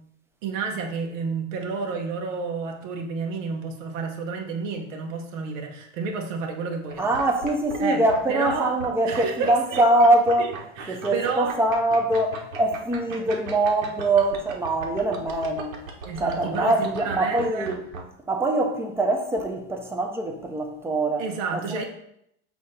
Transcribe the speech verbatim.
in Asia che ehm, per loro i loro attori beniamini non possono fare assolutamente niente, non possono vivere. Per me possono fare quello che vogliono Ah, sì, sì, sì, che Eh, appena però sanno che si è fidanzato, sì, che si è però sposato, è finito il mondo, cioè no, io nemmeno. Cioè, per esatto, però me, figa- ma poi, sicuramente ma poi ho più interesse per il personaggio che per l'attore, nel esatto, sen- cioè